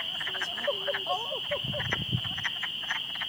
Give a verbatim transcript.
(no speech)